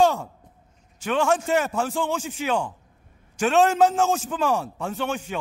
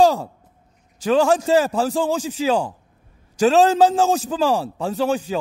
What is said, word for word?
저한테 반송 오십시오. 저를 만나고 싶으면 반송 오십시오.